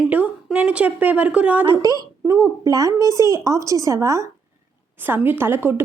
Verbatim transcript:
అంటూ నేను చెప్పే వరకు రాదు. అంటే నువ్వు ప్లాన్ వేసి ఆఫ్ చేసావా? సంయు తల కొట్టు